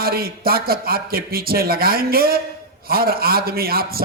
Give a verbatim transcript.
सारी ताकत आपके पीछे लगाएंगे। हर आदमी आप